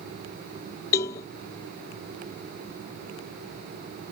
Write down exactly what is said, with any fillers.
(no speech)